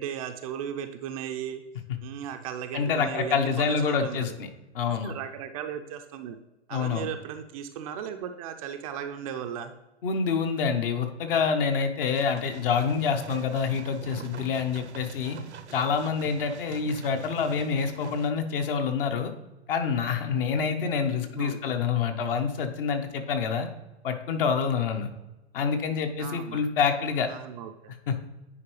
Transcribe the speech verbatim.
ఆ చెవులుకి పెట్టుకున్నయి, హ్మ్. ఆ అంటే కళ్ళకెట్టుకున్నయి రకరకాల ఇయన్నీ డిజైన్‌లు గూడా కొనేసుకుంటున్నారు. వచ్చేసినియి. అవును. రకరకాలుగొచ్చేస్తుంది. అలా అవును. మీరెప్పుడైనా తీసుకున్నారా? లేకపోతే ఆ చలికి అలాగే ఉండేవాళ్ళా? ఉంది. ఉందండి. ఉత్తగా నేనైతే అంటే జాగింగ్ చేస్తున్నాం కదా! హీటొచ్చేసిద్దిలే అని జెప్పేసి చాలామందేంటంటే ఈ స్వెటర్‌లు అవేమి ఏసుకోకుండానే చేసేవాళ్ళున్నారు. కానీ నా నేనైతే నేను రిస్క్ హ్మ్. తీసుకోలేదనమాట. వన్స్ వచ్చిందంటే చెప్పాను గదా! పట్టుకుంటే వదలదు నన్ను. అందుకని చెప్పేసి ఆహా! ఫుల్ ప్యాక్డ్‌గా ఆహా! ఓకే.